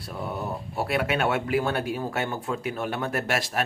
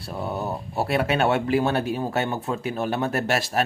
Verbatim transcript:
So, okay ra kay na. Why blame man na di mo kaya mag fourteen all. Naman tayo best